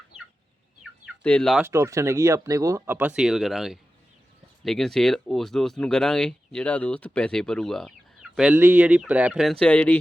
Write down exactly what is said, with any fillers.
ਤੇ last option ਹੈਗੀ ਆਪਣੇ ਕੋਲ, ਆਪਾਂ ਸੇਲ ਕਰਾਂਗੇ। ਲੇਕਿਨ ਸੇਲ ਉਸ ਦੋਸਤ ਨੂੰ ਕਰਾਂਗੇ ਜਿਹੜਾ ਦੋਸਤ ਪੈਸੇ ਭਰੂਗਾ। ਪਹਿਲੀ ਜਿਹੜੀ ਪ੍ਰੈਫਰੈਂਸ ਹੈ ਜਿਹੜੀ